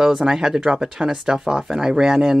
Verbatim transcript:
and I had to drop a ton of stuff off, and I ran in